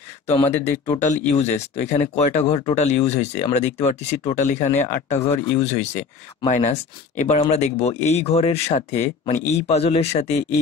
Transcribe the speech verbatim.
তো আমাদের দেখ টোটাল ইউজেস, তো এখানে কয়টা ঘর টোটাল ইউজ হয়েছে আমরা দেখতে পারতেছি, টোটাল এখানে আটটা ঘর ইউজ হয়েছে মাইনাস। এবার আমরা দেখব এই ঘরের সাথে মানে এই পাজলের সাথে এই